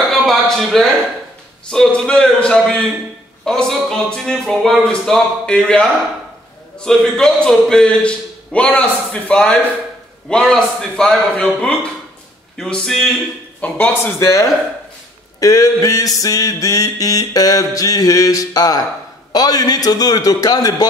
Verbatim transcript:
Welcome back, children. So today we shall be also continuing from where we stopped area. So if you go to page one sixty-five, one sixty-five of your book, you will see some boxes there. A, B, C, D, E, F, G, H, I. All you need to do is to count the boxes.